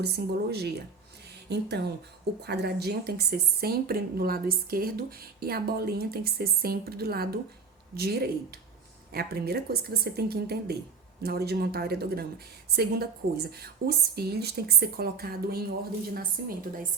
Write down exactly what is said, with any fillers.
de simbologia. Então, o quadradinho tem que ser sempre no lado esquerdo e a bolinha tem que ser sempre do lado direito. É a primeira coisa que você tem que entender na hora de montar o heredograma. Segunda coisa, os filhos têm que ser colocados em ordem de nascimento, da